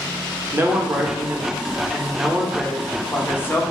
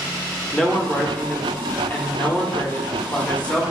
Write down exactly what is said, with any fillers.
No one wrote in the, and no one read it, but herself